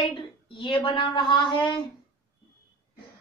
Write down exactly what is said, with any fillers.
ये बना रहा है